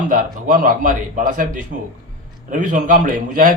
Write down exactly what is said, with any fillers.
आमदार भगवान वाघमारे, बाळासाहेब देशमुख, रवी सोनकांबळे, मुजाहिद